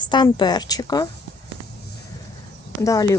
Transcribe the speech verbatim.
Стан перчика. Далі